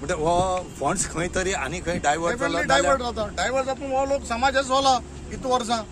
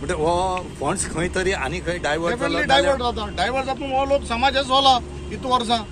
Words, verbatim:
म्हणजे हो फंड्स खंय तरी आनी खंय डायवर्ट डायवर्ट जाता डायवर्ट जाता हो लोक समाजाचो जाला इतू वर्सां